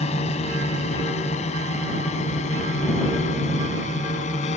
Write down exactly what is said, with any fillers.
(no speech)